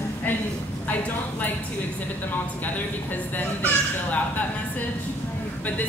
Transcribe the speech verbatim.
And I don't like to exhibit them all together because then they fill out that message. But this